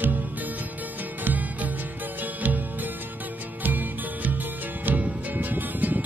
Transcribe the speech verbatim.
(no speech)